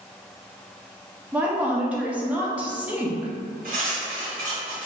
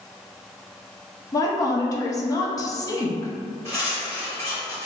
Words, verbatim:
My monitor is not to sync.